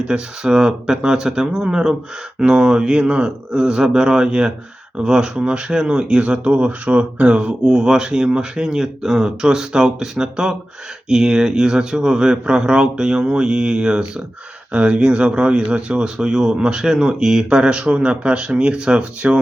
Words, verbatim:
з п'ятнадцятим номером, але він забирає вашу машину із-за того, що у вашій машині щось сталося не так, і із-за цього ви програли йому, і він забрав із-за цього свою машину і перейшов на перше місце в цьому